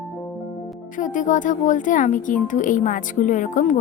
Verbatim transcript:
সত্যি কথা বলতে আমি কিন্তু এই মাছগুলো এরকম